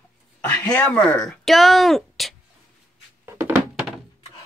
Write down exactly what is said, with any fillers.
A hammer. Don't.